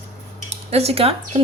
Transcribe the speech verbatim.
እዚህ ጋር